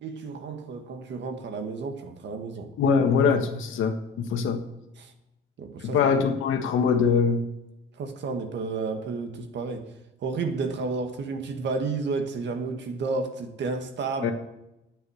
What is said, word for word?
Et tu rentres, quand tu rentres à la maison, tu rentres à la maison. Ouais, voilà, c'est c'est ça. Il faut ça. Donc, Tu peux ça, pas tout le temps être en mode. euh, je pense que ça, on est pas, un peu tous pareils. Horrible d'être avoir toujours une petite valise, ouais, tu sais jamais où tu dors, tu es Ouais. instable.